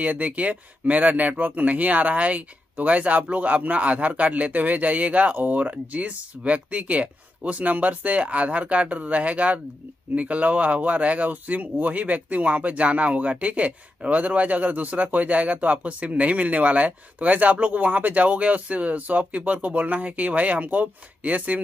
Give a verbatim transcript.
ये देखिए मेरा नेटवर्क नहीं आ रहा है। तो गाइस आप लोग अपना आधार कार्ड लेते हुए जाइएगा और जिस व्यक्ति के उस नंबर से आधार कार्ड रहेगा निकला हुआ हुआ रहेगा उस सिम, वही व्यक्ति वहां पे जाना होगा, ठीक है। अदरवाइज अगर दूसरा खो जाएगा तो आपको सिम नहीं मिलने वाला है। तो गाइस आप लोग वहां पे जाओगे और शॉपकीपर को बोलना है कि भाई हमको ये सिम